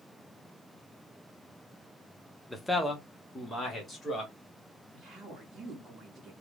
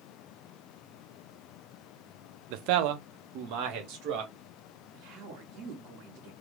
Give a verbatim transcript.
The fella whom I had struck. How are you going to get